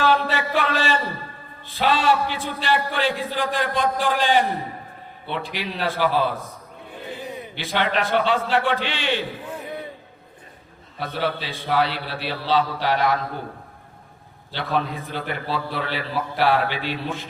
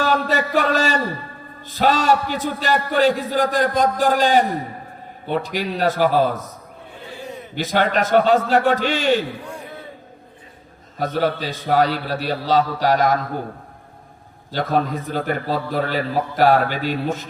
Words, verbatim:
ত্যাগ করলেন, সব কিছু ত্যাগ করে হিজরতের পথ ধরলেন। কঠিন না সহজ? বিষয়টা সহজ না কঠিন? হযরতে শুআইব রাদিয়াল্লাহু তাআলা আনহু যখন হিজরতের পথ ধরলেন, মক্কার বেদিন মুশরিক